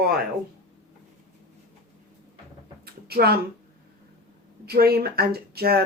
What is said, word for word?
while. Drum, Dream and Journey.